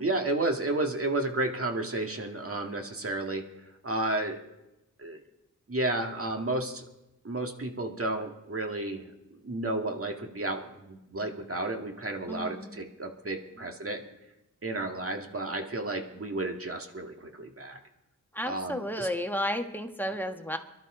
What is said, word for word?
Yeah, it was it was it was a great conversation, um, necessarily. Uh, yeah, uh, most most people don't really know what life would be out like without it. We've kind of allowed it to Mhm. take a big precedent in our lives, but I feel like we would adjust really quickly back. Um, just Absolutely. Well, I think so as well.